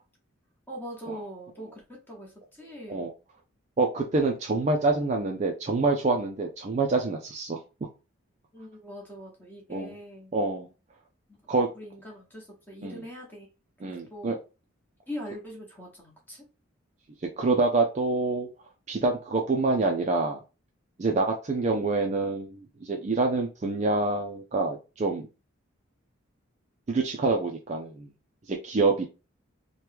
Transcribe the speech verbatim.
어, 맞아. 어, 너 그랬다고 했었지? 어, 어, 그때는 정말 짜증났는데, 정말 좋았는데, 정말 짜증났었어. 음, 맞아, 맞아. 어, 이게, 어, 거, 우리 인간 어쩔 수 없어. 일은 음, 해야 돼. 근데 음, 또, 그, 이 알려주면 좋았잖아, 그치? 이제 그러다가 또 비단 그것뿐만이 아니라 이제 나 같은 경우에는 이제 일하는 분야가 좀 불규칙하다 보니까는 이제 기업이